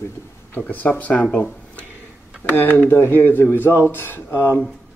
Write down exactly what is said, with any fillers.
We took a subsample, and uh, here is the result. Um,